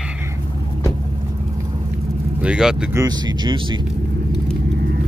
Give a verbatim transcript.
They got the Goosey Juicy.